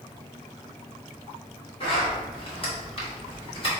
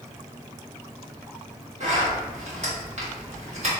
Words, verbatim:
(no speech)